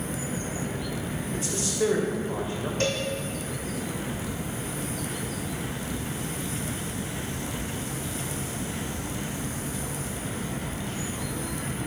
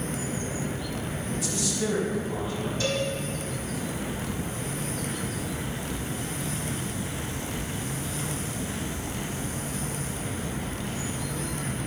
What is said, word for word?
It's the spirit of God, you know.